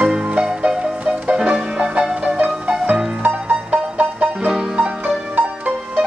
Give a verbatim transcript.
(no speech)